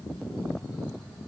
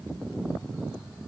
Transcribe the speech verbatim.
(no speech)